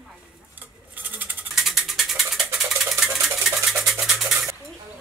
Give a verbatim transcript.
(no speech)